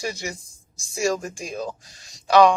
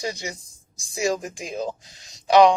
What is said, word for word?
to just seal the deal. Um,